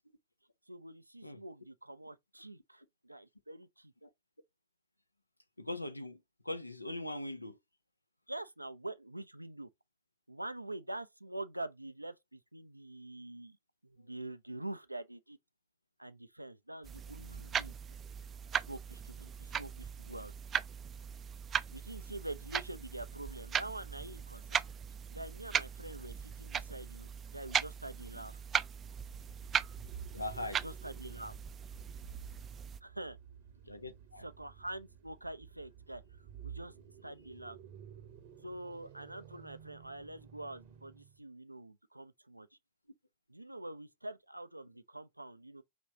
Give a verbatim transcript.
So when you see smoke, they come out thick, guys, very thick. Because of the because it's only one window. Yes, now what? Which window? One way. That small gap they left between the the the roof that they did and the fence. That's the smoke. Well, you see the situation with their problem. That one I use. Like you and my friends, like that is not starting now. Uh-huh. It's not starting now. Second hand smoker effect, guys. We just stand the lamp. So I now told my friend, alright, let's go out before this thing, you know, will become too much. Do you know when we stepped out of the compound, you know,